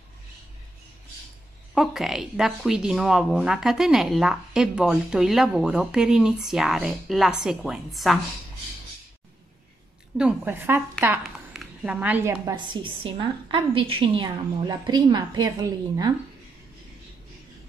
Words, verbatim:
Ok, da qui di nuovo una catenella e volto il lavoro per iniziare la sequenza. Dunque, fatta la maglia bassissima, avviciniamo la prima perlina